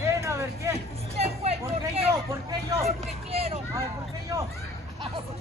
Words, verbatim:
¿Quién? A ver, ¿quién? Usted, güey. ¿Por qué yo? ¿Por qué yo? Porque quiero. A ver, ¿por qué yo?